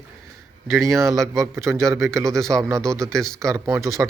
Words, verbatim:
ਜਿਹੜੀਆਂ ਲਗਭਗ ਪਚਵੰਜਾ ਰੁਪਏ ਕਿਲੋ ਦੇ ਹਿਸਾਬ ਨਾਲ ਦੁੱਧ ਤੇ ਘਰ ਪਹੁੰਚੋ ਸੱਠ